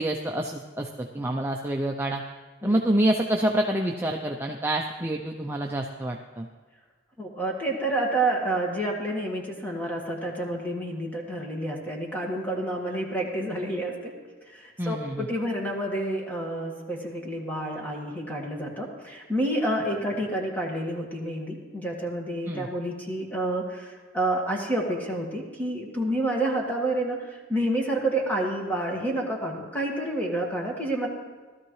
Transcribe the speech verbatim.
असं असंच असतं, की आम्हाला असं वेगळं काढा. तर मग तुम्ही असं कशाप्रकारे विचार करता आणि काय असं क्रिएटिव्ह तुम्हाला जास्त वाटतं? हो, अ, ते तर आता अ, जे आपले नेहमीचे सणवार असतात त्याच्यामधली मेहंदी तर ठरलेली असते आणि काढून-काढून आम्हालाही प्रॅक्टिस झालेली असते. सो हं, हं, हं. ओटी भरण्यामध्ये अ, स्पेसिफिकली बाळ, आई हे काढलं जातं. मी अ, एका ठिकाणी काढलेली होती मेहंदी, ज्याच्यामध्ये त्या हं. मुलीची अ, अ, अशी अपेक्षा होती, की तुम्ही माझ्या हातावर आहे ना, नेहमीसारखं ते आई, बाळ हे नका काढू. काहीतरी वेगळं काढा, की जे